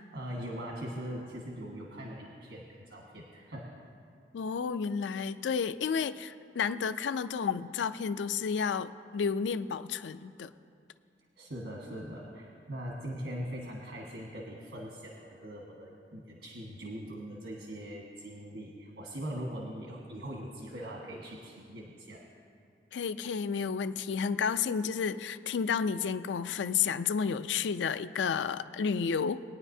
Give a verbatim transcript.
呃，有啊，其实其实有有拍了影片跟照片。哦，原来对，因为难得看到这种照片，都是要留念保存的。是的，是的。那今天非常开心跟你分享这个我的去游轮的这些经历。我希望如果你以后以后有机会的话，可以去体验一下。可以，可以，没有问题。很高兴就是听到你今天跟我分享这么有趣的一个旅游。